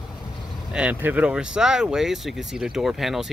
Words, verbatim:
And pivot over sideways so you can see the door panels here.